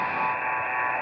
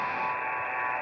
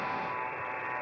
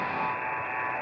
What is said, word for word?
(no speech)